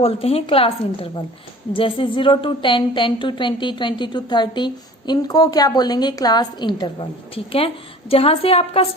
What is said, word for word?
बोलते हैं class interval. जैसे zero to ten, ten to twenty, twenty two thirty, इनको क्या बोलेंगे? Class interval. ठीक है, जहां से आपका